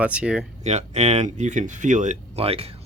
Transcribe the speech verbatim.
spots here. Yeah, and you can feel it like